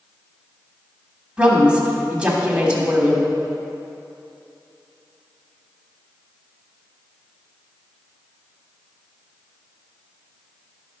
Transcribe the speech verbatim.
"Crumbs!" ejaculated William.